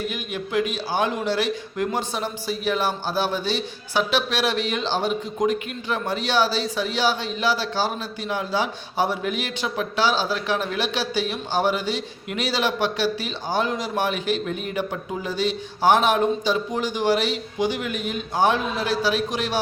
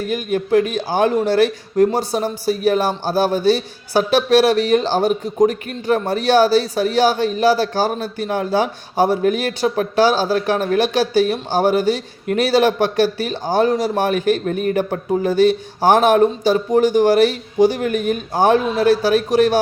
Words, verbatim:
எப்படி ஆளுநரை விமர்சனம் செய்யலாம்? அதாவது சட்டப்பேரவையில் அவருக்கு கொடுக்கின்ற மரியாதை சரியாக இல்லாத காரணத்தினால்தான் அவர் வெளியேற்றப்பட்டார். அதற்கான விளக்கத்தையும் அவரது இணையதள பக்கத்தில் ஆளுநர் மாளிகை வெளியிடப்பட்டுள்ளது. ஆனாலும் தற்பொழுது வரை பொதுவெளியில் ஆளுநரை தரைக்குறைவாக